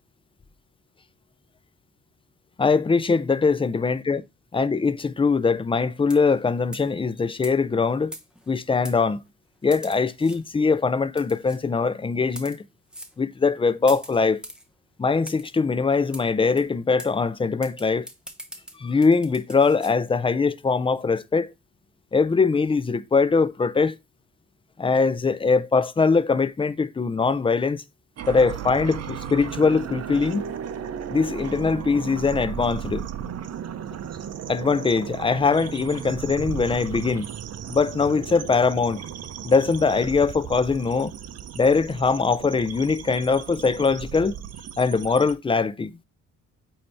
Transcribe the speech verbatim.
I appreciate that uh, sentiment, and it's true that mindful uh, consumption is the shared ground we stand on. Yet, I still see a fundamental difference in our engagement with that web of life. Mine seeks to minimize my direct impact on sentiment life, viewing withdrawal as the highest form of respect. Every meal is required to protest as a personal commitment to non-violence that I find spiritual fulfilling. This internal peace is an advanced advantage I haven't even considering when I begin, but now it's a paramount. Doesn't the idea of causing no direct harm offer a unique kind of psychological and moral clarity?